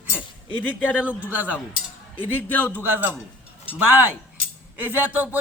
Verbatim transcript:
এদিক দিয়ে একটা লোক ঢুকা যাবো, এদিক দিয়েও ঢুকা যাবো। ভাই এই যে এত